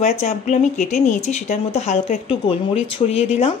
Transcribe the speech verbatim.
ছ্যাঁপগুলো আমি কেটে নিয়েছি, সেটার মধ্যে হালকা একটু গোলমরিচ ছড়িয়ে দিলাম।